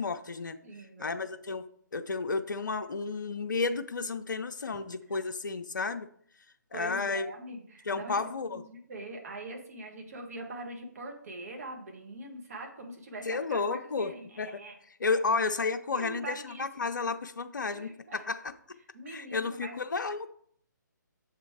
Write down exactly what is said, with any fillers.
mortas, né? Ai, mas eu tenho, eu tenho, eu tenho uma- um medo que você não tem noção de coisa assim, sabe? Pois é, Ai, amiga. que é um Não, eu morro pavor. de ver. Aí, assim, a gente ouvia barulho de porteira abrindo, sabe? Como se tivesse Você é alguma coisa louco. assim. Eu, ó, eu saía Aquele correndo e deixava barulhinho a assim. casa lá pros fantasmas. Eu não fico, Menino, mas não.